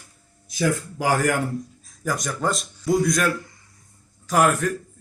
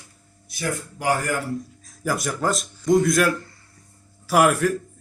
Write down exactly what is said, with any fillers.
Şef Bahriye Hanım yapacaklar. Bu güzel tarifi